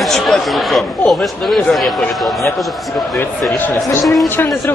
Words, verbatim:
Чіпайте руками. О, ви ж дивилися моє повідомлення. Я теж хотів подивитися рішення. Ви ж нам нічого не зробили.